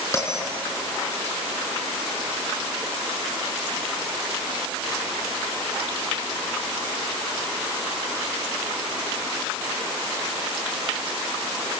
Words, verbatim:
(no speech)